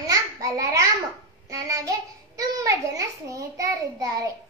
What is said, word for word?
ನನ್ನ ಬಲರಾಮ. ನನಗೆ ತುಂಬಾ ಜನ ಸ್ನೇಹಿತರಿದ್ದಾರೆ.